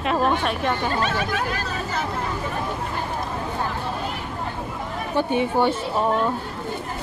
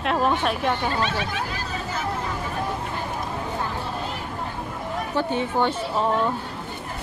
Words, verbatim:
Akeh wong saiki akeh wong. Kok di voice oh